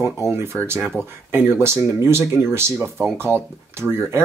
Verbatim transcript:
only, for example, and you're listening to music and you receive a phone call through your